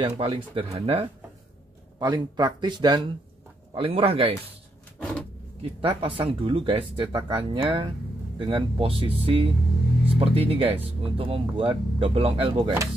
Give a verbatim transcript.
yang paling sederhana, paling praktis dan paling murah guys. Kita pasang dulu guys cetakannya dengan posisi seperti ini guys, untuk membuat double long elbow guys.